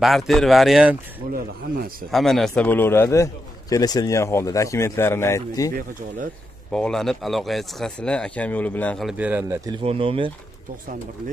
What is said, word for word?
barter variant bo'ladi, hammasi. Hamma narsa bo'laveradi. Kelishilgan holda dokumentlarini aytdik. Bog'lanib aloqaga chiqasizlar, akam yo'li bilan qilib beradilar. Telefon nomer to'qson bir